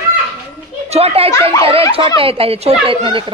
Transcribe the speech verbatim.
छोटे आहेत त्यांच्या रे, छोटे आहेत छोटे आहेत म्हणजे